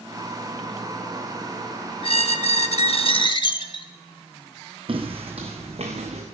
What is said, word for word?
(no speech)